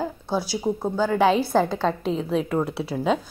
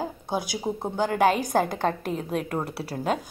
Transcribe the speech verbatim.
കുറച്ച് cucumber dyes ആയിട്ട് cut ചെയ്ത് ഇട്ട് കൊടുത്തിട്ടുണ്ട്.